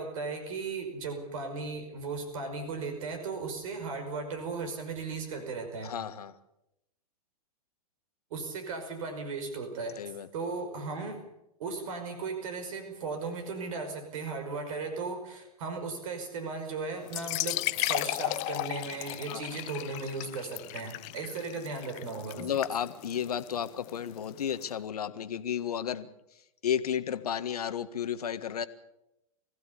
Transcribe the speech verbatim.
होता है कि जब पानी वो उस पानी को लेते हैं तो उससे हार्ड वाटर वो हर समय रिलीज करते रहते हैं। हाँ हाँ, उससे काफी पानी वेस्ट होता है। तो हम उस पानी को एक तरह से पौधों में तो नहीं डाल सकते, हार्ड वाटर है, तो हम उसका इस्तेमाल जो है अपना मतलब फर्श साफ करने में या चीजें धोने में यूज कर सकते हैं। इस तरह का ध्यान रखना होगा। मतलब आप ये बात तो आपका पॉइंट बहुत ही अच्छा बोला आपने, क्योंकि वो अगर एक लीटर पानी आर ओ प्यूरिफाई कर रहा है